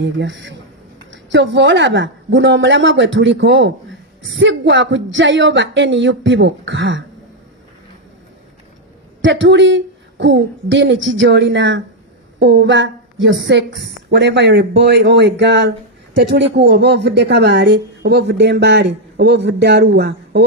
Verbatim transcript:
ebyaffe kyova olaba guno omulamwa gwe tuliko sigwa kujjayo ba N U P bokka tetuli ku dini kijolina oba your sex whatever you're a boy or a girl tetuli ku oba ovudde Kabale oba ovudde Mbale oba ovudde Arua